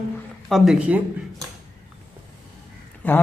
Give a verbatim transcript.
अब देखिए यहाँ